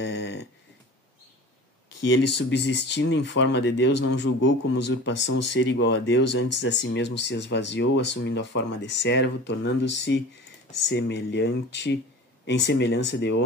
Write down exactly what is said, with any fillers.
é, que ele, subsistindo em forma de Deus, não julgou como usurpação o ser igual a Deus, antes a si mesmo se esvaziou, assumindo a forma de servo, tornando-se semelhante, em semelhança de homem,